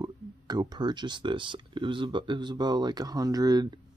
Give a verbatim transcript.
go purchase this. It was about, it was about like a hundred